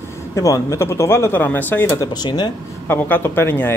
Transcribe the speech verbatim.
Λοιπόν, με το που το βάλω τώρα μέσα, είδατε πως είναι. Από κάτω παίρνει αέρα.